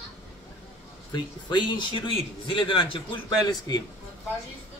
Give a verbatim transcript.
Fă-i înșiruiri. Zile de la început și pe aia le scriem.